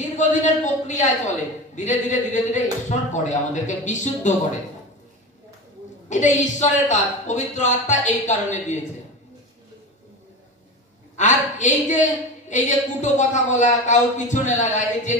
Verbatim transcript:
দীর্ঘদিনের প্রক্রিয়ায় চলে, ধীরে ধীরে ধীরে ধীরে ঈশ্বর করে আমাদেরকে বিশুদ্ধ করে। এটা ঈশ্বরের কাজ, পবিত্র আত্মা এই কারণে দিয়েছে। আর এই যে এই যে কুটো কথা বলা, কারোর পিছনে লাগা, এই যে